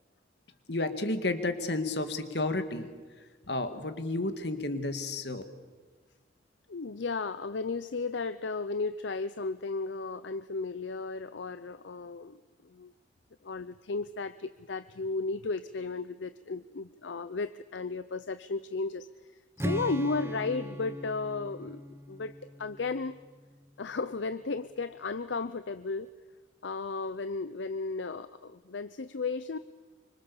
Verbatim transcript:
You actually get that sense of security. Uh, what do you think in this? Uh, Yeah, when you say that uh, when you try something uh, unfamiliar or uh, or the things that that you need to experiment with it uh, with and your perception changes. So yeah, you are right, but um but again, when things get uncomfortable, uh, when when uh, when situations